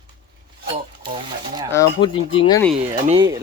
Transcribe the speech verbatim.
พวกของแบบเนี้ยเออพูดจริงๆนะนี่อันนี้